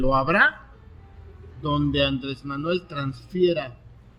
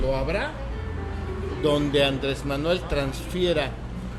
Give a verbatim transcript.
¿Lo habrá? Donde Andrés Manuel transfiera